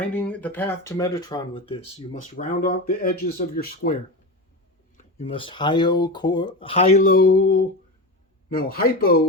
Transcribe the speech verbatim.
Finding the path to Metatron with this, you must round off the edges of your square. You must hyo, hylo, no, hypo